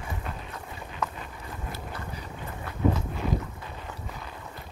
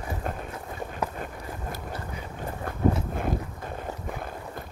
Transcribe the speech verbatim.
(no speech)